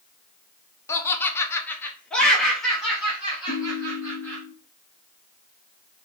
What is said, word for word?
(no speech)